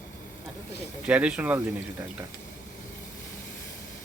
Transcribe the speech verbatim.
Traditional জিনিস এটা একটা।